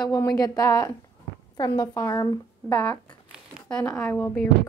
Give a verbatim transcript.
So when we get that from the farm back, then I will be recording.